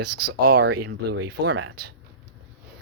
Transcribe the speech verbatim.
Discs are in Blu-ray format.